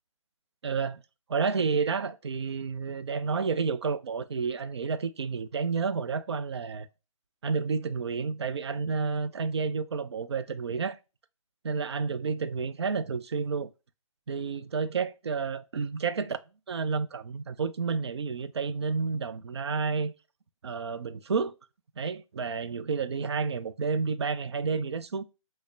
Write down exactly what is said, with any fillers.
Ừ, hồi đó thì đó thì đang nói về cái vụ câu lạc bộ thì anh nghĩ là cái kỷ niệm đáng nhớ hồi đó của anh là anh được đi tình nguyện, tại vì anh ờ, tham gia vô câu lạc bộ về tình nguyện á, nên là anh được đi tình nguyện khá là thường xuyên luôn, đi tới các ờ, các cái tỉnh ờ, lân cận thành phố Hồ Chí Minh này, ví dụ như Tây Ninh, Đồng Nai, ờ, Bình Phước đấy, và nhiều khi là đi hai ngày một đêm, đi ba ngày hai đêm gì đó xuống.